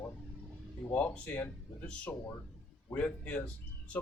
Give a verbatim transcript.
He walks in with his sword, with his